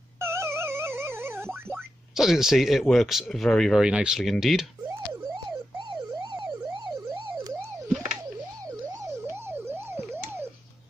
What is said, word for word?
So as you can see, it works very, very nicely indeed.